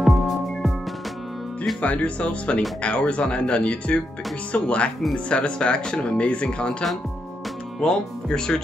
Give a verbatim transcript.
Do you find yourself spending hours on end on YouTube, but you're still lacking the satisfaction of amazing content? Well, your search